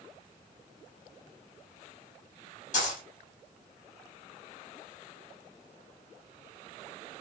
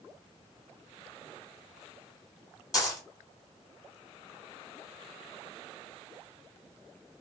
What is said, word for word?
(no speech)